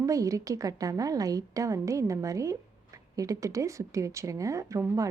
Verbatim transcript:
ரொம்ப இறுக்கி கட்டாமல் லைட்டாக வந்து இந்த மாதிரி எடுத்துகிட்டு சுற்றி வச்சுருங்க. ரொம்ப